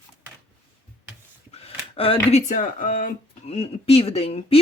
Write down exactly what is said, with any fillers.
Дивіться, південь.